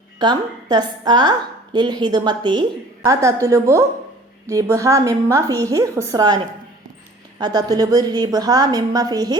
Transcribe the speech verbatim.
Come തസ്ആ ലിൽ ഹിദ്മത്തി അതത്ലുബു റിബ്ഹ മിമ്മ ഫീഹി ഖുസ്റാൻ. അതത്ലുബു റിബ്ഹ മിമ്മ ഫീഹി